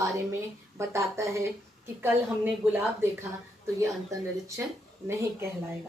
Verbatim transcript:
बारे में बताता है कि कल हमने गुलाब देखा तो ये अंतर्निरीक्षण नहीं कहलाएगा।